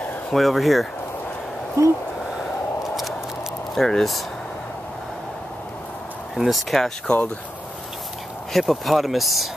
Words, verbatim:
way over here. Hmm. There it is. In this cache called Hippopotamus